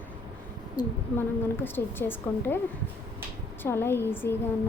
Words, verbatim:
మనం కనుక స్టిచ్ చేసుకుంటే చాలా ఈజీగా